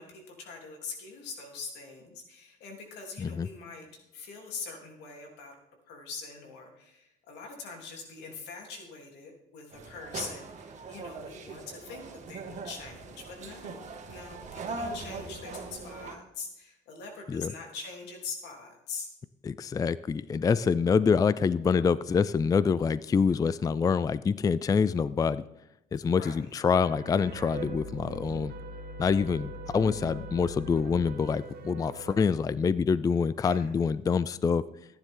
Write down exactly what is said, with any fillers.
People try to excuse those things, and because, you know, Mhm. we might feel a certain way about a person or a lot of times just be infatuated with a person, you know, we want to think that they will change, but no, no, people don't change their spots. A leopard does Yeah. not change its spots. Exactly, and that's another I like how you brought it up 'cause that's another, like, huge lesson I learned, like, you can't change nobody as much as you Right. try, like, I done tried it with my own not even I wouldn't say I more so do it with women, but, like, with my friends, like, maybe they're doing kinda doing dumb stuff